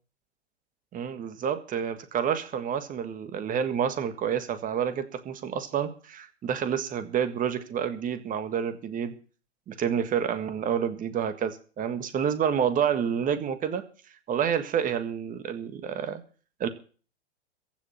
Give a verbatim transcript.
إمم، بالضبط، هي ما بتتكررش في المواسم ال اللي هي المواسم الكويسة، فما بالك أنت في موسم أصلًا داخل لسه في بداية project بقى جديد مع مدرب جديد، بتبني فرقة من أول وجديد وهكذا، فاهم؟ بس بالنسبة لموضوع النجم وكده، والله هي الف هي ال ال ال